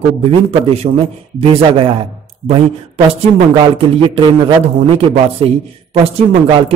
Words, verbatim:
को विभिन्न प्रदेशों में भेजा गया है। वहीं पश्चिम बंगाल के लिए ट्रेन रद्द होने के बाद से ही पश्चिम बंगाल के